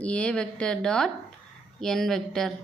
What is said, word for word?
A vector dot n vector.